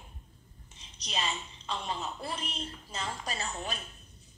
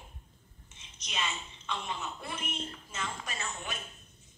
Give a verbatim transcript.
Yan ang mga uri ng panahon.